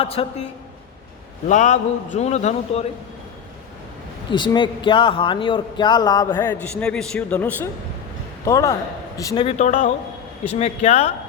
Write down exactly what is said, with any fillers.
क्षति लाभ जून धनु तोरे, इसमें क्या हानि और क्या लाभ है जिसने भी शिव धनुष तोड़ा है, जिसने भी तोड़ा हो, इसमें क्या